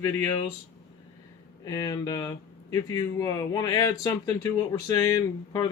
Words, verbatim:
videos. And uh, if you uh, want to add something to what we're saying, part of